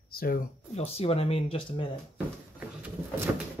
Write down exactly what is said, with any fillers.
So you'll see what I mean in just a minute.